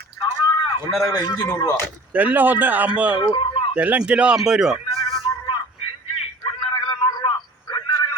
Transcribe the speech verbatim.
ഒന്നര കിലോ ഇഞ്ചി നൂറ് രൂപ. എല്ലാം ഒന്ന് അമ്പത്, എല്ലാം കിലോ അമ്പത് രൂപ.